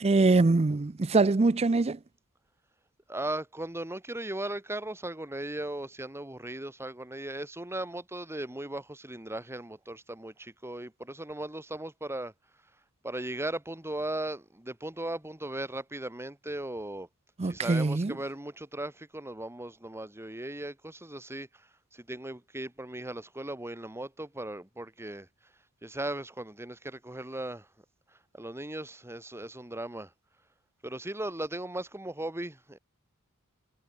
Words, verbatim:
Em, ¿sales mucho en ella? Ah, cuando no quiero llevar el carro, salgo en ella, o si ando aburrido, salgo en ella. Es una moto de muy bajo cilindraje, el motor está muy chico y por eso nomás lo usamos para, para llegar a punto A, de punto A a punto B rápidamente, o si Ok. sabemos que va a haber mucho tráfico, nos vamos nomás yo y ella, cosas así. Si tengo que ir por mi hija a la escuela, voy en la moto para, porque ya sabes, cuando tienes que recogerla a los niños es, es un drama. Pero sí lo, la tengo más como hobby.